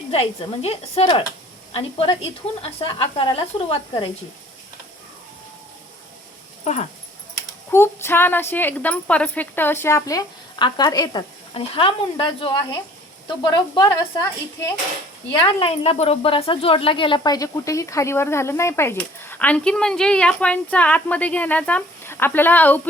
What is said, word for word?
जायचं म्हणजे सरळ आणि परत इथून असा आकाराला सुरुवात करायची. पहा खूप छान असे एकदम परफेक्ट असे आपले आकार येतात. आणि हा मुंडा जो आहे तो बरोबर असा इथे या लाईनला बरोबर असा जोडला गेला पाहिजे, कुठेही खालीवर झालं नाही पाहिजे. आणखीन म्हणजे या पॉईंटचा आतमध्ये घेण्याचा आपल्याला